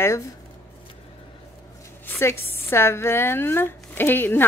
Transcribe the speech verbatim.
Five, six, seven, eight, nine.